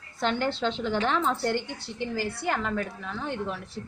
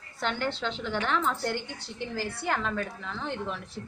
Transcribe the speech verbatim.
Sunday special కదా మా చెరికి chicken వేసి అన్నం పెడుతున్నాను. ఇదిగోండి చికెన్